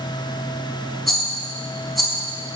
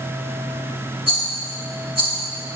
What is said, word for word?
(no speech)